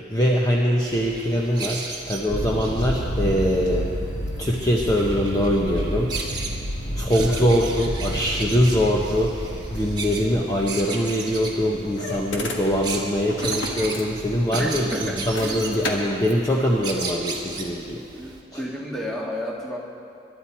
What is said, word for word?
Ve hani şey planım var. Tabii o zamanlar ee, Türkiye serverında oynuyordum. Çok zordu, aşırı zordu. Günlerimi, aylarımı veriyordum, insanları dolandırmaya çalışıyordum. Senin var mı unutamadığın bir anın? Benim çok anılarım var. Benim de ya, hayatım